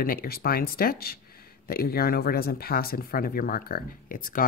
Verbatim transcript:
knit your spine stitch that your yarn over doesn't pass in front of your marker. It's got